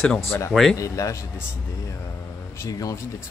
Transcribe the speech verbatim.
Excellence. Voilà. Oui. Et là, j'ai décidé, euh, j'ai eu envie d'explorer.